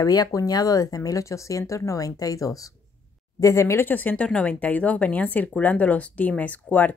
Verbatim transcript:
había acuñado desde mil ochocientos noventa y dos. Desde mil ochocientos noventa y dos venían circulando los dimes, quarts